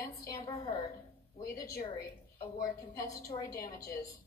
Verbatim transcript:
Against Amber Heard, we, the jury, award compensatory damages